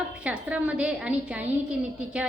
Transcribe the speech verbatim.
शास्त्रामध्ये आणि चाणक्य नीतीच्या